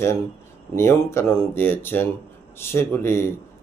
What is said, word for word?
নিয়মকানুন দিয়েছেন সেগুলি